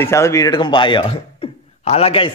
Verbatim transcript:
Video എടുക്കുമ്പോൾ പായോ. അല്ല guys